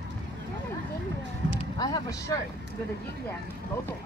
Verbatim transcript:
I have a shirt with a yin yang logo.